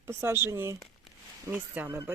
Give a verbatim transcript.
посаджені місцями.